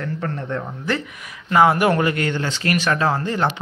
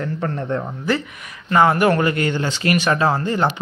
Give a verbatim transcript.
send பண்ணதை வந்து நான் வந்து உங்களுக்கு இதில் ஸ்க்ரீன்ஷாட்டாக வந்து இதில் அப்லோட்